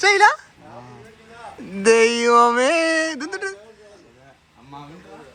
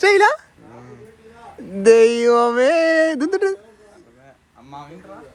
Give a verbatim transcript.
ഇഷ്ടമായില്ല ദൈവമേ.